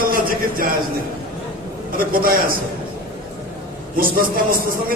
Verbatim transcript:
জিকির জায়েজ নেই। কোথায় আছে মুস্তাসনা মুস্তাসনা